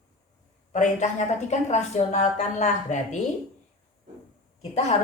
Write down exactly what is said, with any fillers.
Perintahnya tadi kan rasionalkanlah, berarti kita harus